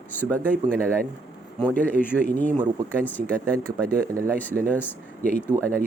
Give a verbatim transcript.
Sebagai pengenalan, model Azure ini merupakan singkatan kepada Analyze Learners, iaitu analisis